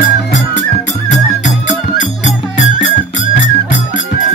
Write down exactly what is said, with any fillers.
(no speech)